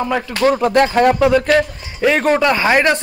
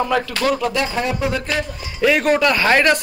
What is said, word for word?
আমরা একটু গরুটা দেখাই আপনাদেরকে। এই গরুটার হাইট আছে